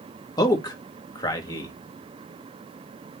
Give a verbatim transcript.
"Oak!" cried he.